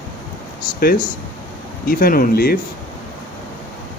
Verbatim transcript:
space if and only if